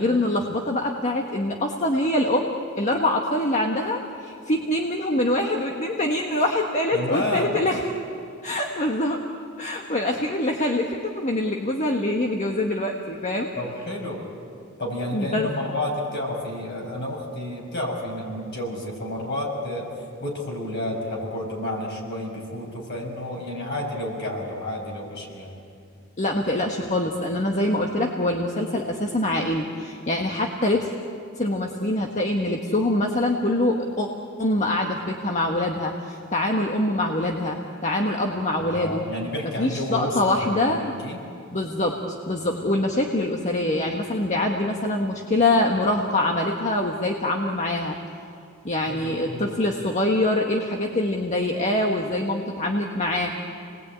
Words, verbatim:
غير إن اللخبطة بقى بتاعة إن أصلًا هي الأم الأربع أطفال اللي عندها في اتنين منهم من واحد واتنين تانيين من واحد تالت والتالت واو! الأخير بالضبط، والأخير اللي خلّفته من اللي جوزها اللي هي متجوزاه دلوقتي فاهم؟ طب حلو. طب يعني لإنه بس مرات بتعرفي أنا أختي بتعرفي إنها متجوزة، فمرات بيدخلوا ولادها بيقعدوا معنا شوي بفوتوا، فإنه يعني عادي لو قعدوا، عادي لو إشي يعني. لأ ما تقلقش خالص، لأن أنا زي ما قُلت لك هو المسلسل أساسًا عائلي، يعني حتى لبس الممثلين هتلاقي إن لبسهم مثلًا كلّه أم قاعدة في بيتها مع ولادها، تعامل أم مع ولادها، تعامل أب مع ولاده، آه، يعني ما بيحكي عن فيش جو لقطة أسري واحدة قصدِك؟ بالضبط، بالضبط، والمشاكل الأسرية، يعني مثلًا بيعدّي مثلًا مشكلة مراهقة عملتها وإزاي تعاملوا معاها، يعني الطفل الصغير إيه الحاجات اللي مضايقاه وإزاي مامته اتعاملت معاه.